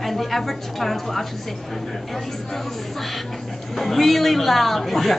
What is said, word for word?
And the average clients will actually say, Ellie still sucks really loud.